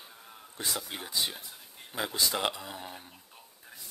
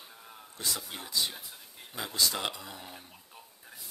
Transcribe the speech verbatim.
questa applicazione, eh, questa um,